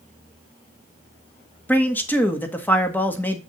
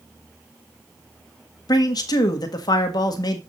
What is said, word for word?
Strange, too, that the fireballs made